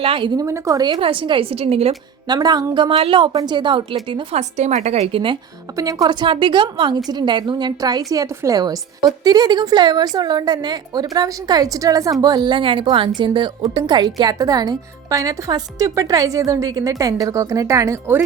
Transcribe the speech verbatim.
അല്ല ഇതിനു മുന്നേ കുറേ പ്രാവശ്യം കഴിച്ചിട്ടുണ്ടെങ്കിലും നമ്മുടെ അങ്കമാലിൽ ഓപ്പൺ ചെയ്ത ഔട്ട്ലെറ്റിൽ നിന്ന് ഫസ്റ്റ് ടൈം ആയിട്ടാണ് കഴിക്കുന്നത്. അപ്പോൾ ഞാൻ കുറച്ചധികം വാങ്ങിച്ചിട്ടുണ്ടായിരുന്നു, ഞാൻ ട്രൈ ചെയ്യാത്ത ഫ്ലേവേഴ്സ്. ഒത്തിരി അധികം ഫ്ലേവേഴ്സ് ഉള്ളതുകൊണ്ട് തന്നെ ഒരു പ്രാവശ്യം കഴിച്ചിട്ടുള്ള സംഭവം അല്ല ഞാനിപ്പോൾ വാങ്ങിച്ചത്, ഒട്ടും കഴിക്കാത്തതാണ്. അപ്പോൾ അതിനകത്ത് ഫസ്റ്റ് ഇപ്പോൾ ട്രൈ ചെയ്തുകൊണ്ടിരിക്കുന്നത് ടെൻഡർ കോക്കനട്ടാണ്. ഒരു